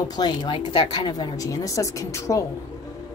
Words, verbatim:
play, like that kind of energy. And this says control.